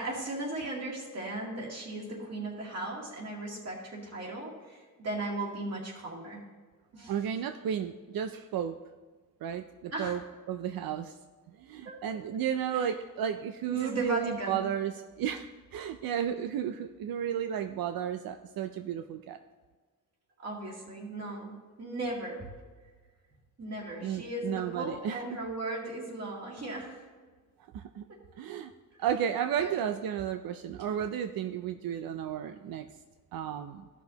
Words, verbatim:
As soon as I understand that she is the queen of the house and I respect her title, then I will be much calmer. Okay, not queen, just pope, right? The pope of the house. And you know, like like who really bothers? Yeah, yeah. Who, who who really like bothers such a beautiful cat? Obviously, no, never, never. She is nobody, the pope and her word is law. Yeah. Okay, I'm going to ask you another question. Or what do you think if we do it on our next um